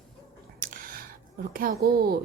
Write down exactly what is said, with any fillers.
이렇게 하고